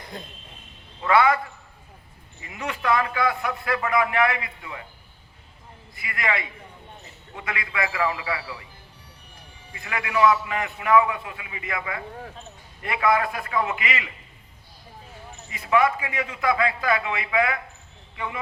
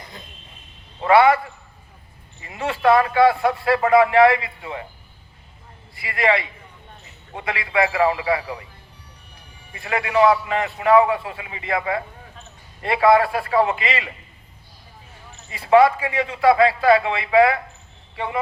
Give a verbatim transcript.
और आज हिंदुस्तान का सबसे बड़ा न्यायविद जो है सीजेआई, वो दलित बैकग्राउंड का है गवाही। पिछले दिनों आपने सुना होगा सोशल मीडिया पर एक आरएसएस का वकील इस बात के लिए जूता फेंकता है गवाही पे कि उन्होंने